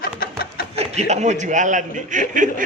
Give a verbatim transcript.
Kita mau jualan nih.